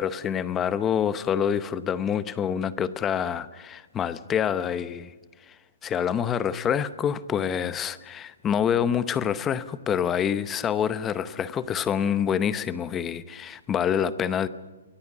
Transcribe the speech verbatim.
pero sin embargo suelo disfrutar mucho una que otra malteada. Y si hablamos de refrescos, pues no veo muchos refrescos, pero hay sabores de refresco que son buenísimos y vale la pena